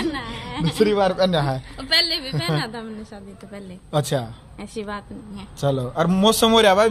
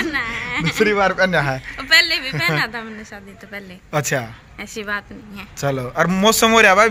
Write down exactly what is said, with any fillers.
दूसरी बार पहना है? पहले भी पहना था मैंने शादी तो पहले। अच्छा, ऐसी बात नहीं है। चलो, और मौसम हो रहा है